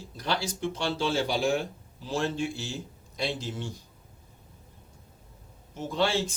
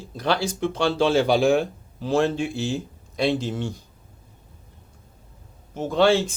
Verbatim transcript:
Grand X peut prendre dans les valeurs moins deux et un demi. Pour grand X,